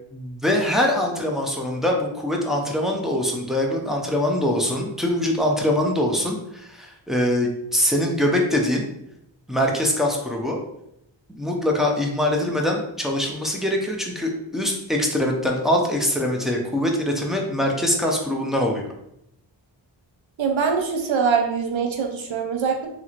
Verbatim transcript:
Ve her antrenman sonunda bu kuvvet antrenmanı da olsun, dayanıklılık antrenmanı da olsun, tüm vücut antrenmanı da olsun. e, senin göbek dediğin merkez kas grubu mutlaka ihmal edilmeden çalışılması gerekiyor. Çünkü üst ekstremitten alt ekstremiteye kuvvet iletimi merkez kas grubundan oluyor. Ya ben de şu sıralar yüzmeye çalışıyorum. Özellikle